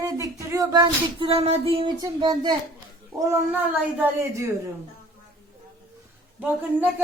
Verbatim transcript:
Diktiriyor, ben diktiremediğim için ben de olanlarla idare ediyorum. Bakın ne kadar